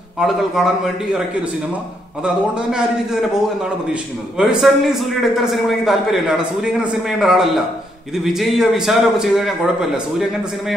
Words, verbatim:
ആളുകൾ കാണാൻ വേണ്ടി ഇറക്കിയ ഒരു സിനിമ. അത് അതുകൊണ്ട് തന്നെ ആ രീതിക്ക് തന്നെ പോകും എന്നാണ് പ്രതീക്ഷിക്കുന്നത്. പേഴ്സണലി സൂര്യയുടെ ഇത്തരം സിനിമകൾ എനിക്ക് താല്പര്യമില്ല. സൂര്യ ഇങ്ങനെ സിനിമയുടെ ആളല്ല. ഇത് വിജയിയോ വിശാലോ ഒക്കെ ചെയ്തു കഴിഞ്ഞാൽ കുഴപ്പമില്ല. സൂര്യ അങ്ങനത്തെ സിനിമ